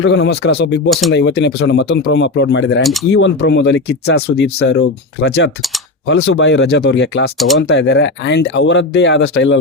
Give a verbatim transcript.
ಎಲ್ರಿಗೂ ನಮಸ್ಕಾರ. So big boss ಇಂದ ಇವತ್ತಿನ ಎಪಿಸೋಡ್ ಮತ್ತೊಂದು ಪ್ರೋಮೋ ಅಪ್ಲೋಡ್ ಮಾಡಿದ್ದಾರೆ. ಅಂಡ್ ಈ ಒಂದು ಪ್ರೋಮೋದಲ್ಲಿ ಕಿಚ್ಚ ಸುದೀಪ್ ಸರ್ ರಜತ್ ಹೊಲಸು ಬಾಯಿ ರಜತ್ ಅವ್ರಿಗೆ ಕ್ಲಾಸ್ ತಗೊಂತಾ ಇದ್ದಾರೆ. ಅಂಡ್ ಅವರದ್ದೇ ಆದ ಸ್ಟೈಲ್